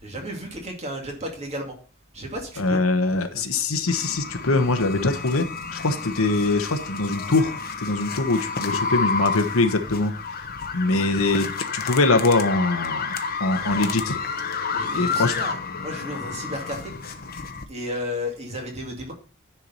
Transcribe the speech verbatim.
J'ai jamais vu quelqu'un qui a un jetpack légalement. Je sais pas si tu peux. Euh, si, si, si, si, si, tu peux. Moi, je l'avais déjà trouvé. Je crois que c'était, je crois que c'était dans une tour. C'était dans une tour où tu pouvais choper, mais je me rappelle plus exactement. Mais tu, tu pouvais l'avoir en, en, en legit. Et, et franchement. Moi, je jouais dans un cybercafé et, euh, et ils avaient des, des,